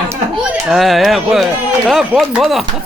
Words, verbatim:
போதும் போதும்